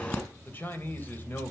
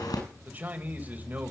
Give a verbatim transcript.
The Chinese is no